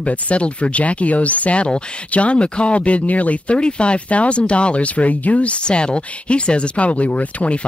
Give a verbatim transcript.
but settled for Jackie O's saddle. John McCall bid nearly thirty-five thousand dollars for a used saddle he says is probably worth twenty-five